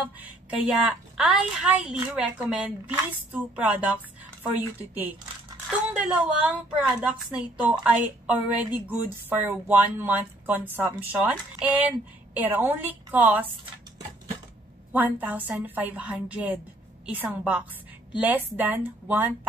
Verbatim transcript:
Kaya I highly recommend these two products for you to take. Itong dalawang products na ito ay already good for one month consumption and it only cost one thousand five hundred isang box, less than one